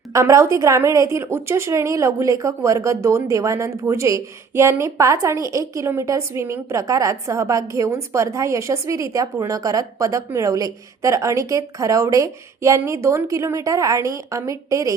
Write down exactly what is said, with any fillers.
अमरावती ग्रामीण येथील उच्च श्रेणी लघुलेखक वर्ग दोन देवानंद भोजे यांनी पाच आणि एक किलोमीटर स्विमिंग प्रकारात सहभाग घेऊन स्पर्धा यशस्वीरित्या पूर्ण करत पदक मिळवले, तर अनिकेत खरवडे यांनी दोन किलोमीटर आणि अमित टेरे